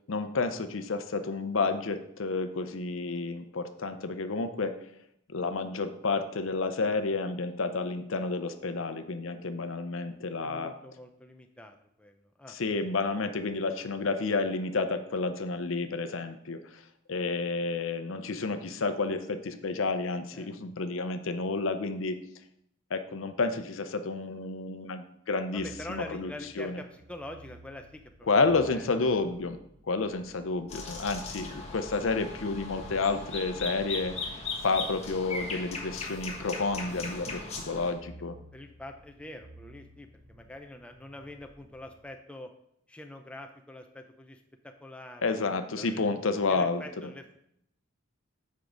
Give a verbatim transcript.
Non penso ci sia stato un budget così importante, perché comunque la maggior parte della serie è ambientata all'interno dell'ospedale, quindi anche banalmente la Molto, molto limitato quello. Ah. Sì, banalmente quindi la scenografia è limitata a quella zona lì, per esempio. Ehm, non ci sono chissà quali effetti speciali, anzi Eh. praticamente nulla, quindi ecco, non penso ci sia stato un una Vabbè, però grandissima la ri la ricerca produzione. psicologica quella sì che Quello senza probabilmente dubbio, quello senza dubbio. Anzi, questa serie più di molte altre serie fa proprio delle riflessioni profonde a livello psicologico. Per il fa è vero, quello lì sì, perché magari non a non avendo appunto l'aspetto scenografico, l'aspetto così spettacolare, Esatto, si punta su l'e l'effetto altro. l'eff